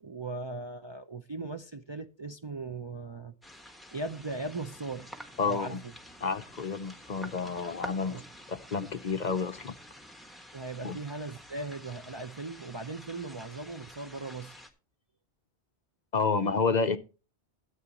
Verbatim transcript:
و... وفي ممثل تالت اسمه آه، إياد إياد نصار، لو اه، عارفه. عارفه يا ابني ده، عمل افلام كتير قوي اصلا. وهيبقى فيه هنا الزاهد وه... لا الفيلم، وبعدين فيلم معظمه متصور بره مصر. اه، ما هو ده ايه.